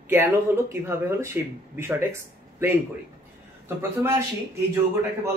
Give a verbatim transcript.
কেন হলো কিভাবে হলো সেই বিষয়টা এক্সপ্লেইন করি। তো প্রথমে আসি এই যৌগটাকে